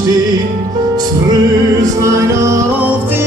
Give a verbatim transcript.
Sing through mine